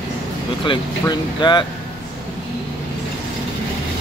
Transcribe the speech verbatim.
We click print that.